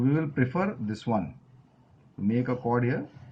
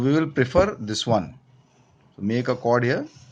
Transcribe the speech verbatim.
we will prefer this one. So make a chord here.